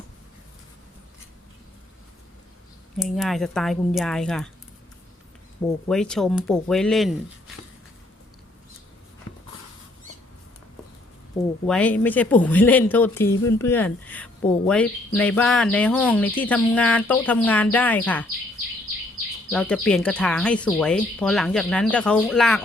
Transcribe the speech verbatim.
ง่ายๆสไตล์คุณยายค่ะปลูกไว้ชมปลูกไว้เล่นปลูกไว้ไม่ใช่ปลูกไว้เล่นโทษทีเพื่อนๆปลูกไว้ในบ้านในห้องในที่ทำงานโต๊ะทำงานได้ค่ะเราจะเปลี่ยนกระถางให้สวยพอหลังจากนั้นก็เขาลาก